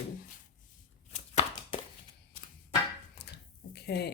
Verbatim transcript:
Okay.